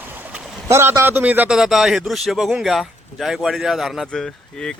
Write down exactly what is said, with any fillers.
तर आता तुम्ही जाता जाता हे दृश्य बघून घ्या जायकवाडीच्या धरणाचं. एक